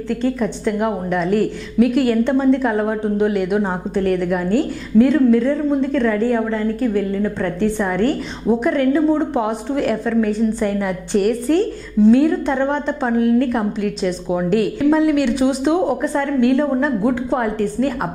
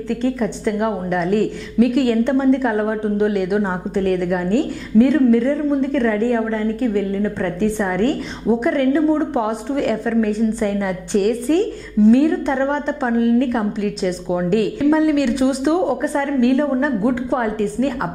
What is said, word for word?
వ్యక్తికి ఖచ్చితంగా ఉండాలి. మీకు ఎంతమందికి అలవాటు ఉందో లేదో నాకు తెలియదు, కానీ మీరు మిర్రర్ ముందుకి రెడీ అవ్వడానికి వెళ్ళిన ప్రతిసారి ఒక రెండు మూడు పాజిటివ్ ఎఫర్మేషన్స్ అయినా చేసి మీరు తర్వాత పనులని కంప్లీట్ చేసుకోండి. మిమ్మల్ని మీరు చూస్తూ ఒకసారి మీలో ఉన్న గుడ్ క్వాలిటీస్ని